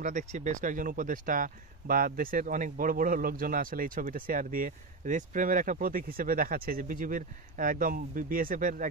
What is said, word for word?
আমরা দেখছি বেশ কয়েকজন উপদেষ্টা বা দেশের অনেক বড় বড় লোকজন আসলে এই ছবিটা শেয়ার দিয়ে দেশপ্রেমের একটা প্রতীক হিসেবে দেখাচ্ছে যে বিজিবির একদম বিএসএফ এর